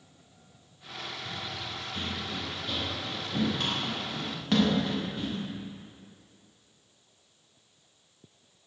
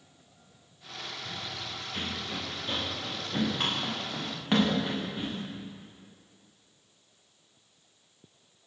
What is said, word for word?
(no speech)